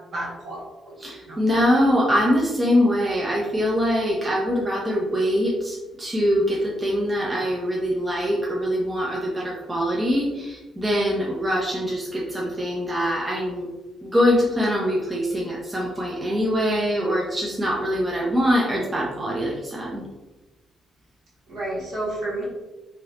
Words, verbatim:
bad quality, you know? No, I'm the same way. I feel like I would rather wait to get the thing that I really like or really want or the better quality than rush and just get something that I'm going to plan on replacing at some point anyway, or it's just not really what I want, or it's bad quality, like you said. Right, so for me,